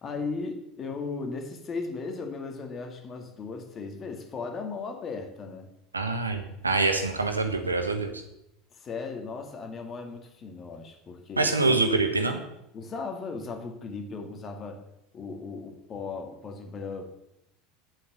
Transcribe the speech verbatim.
Aí eu, desses seis meses, eu me lesionei acho que umas duas, seis vezes, fora a mão aberta, né? Ai, ai, essa nunca mais abriu, graças a Deus. Sério, nossa, a minha mão é muito fina, eu acho, Mas você não porque usa o grip, não? usava, eu usava o grip, eu usava o, o, o pó, o pozinho branco.